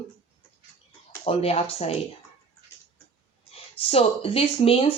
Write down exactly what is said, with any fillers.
on the upside. So this means